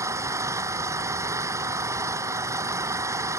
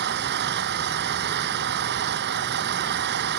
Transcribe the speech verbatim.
(no speech)